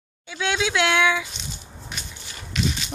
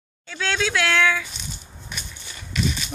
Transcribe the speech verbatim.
Hey, baby bear.